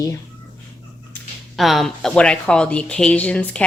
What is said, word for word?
um, what I call the occasions category.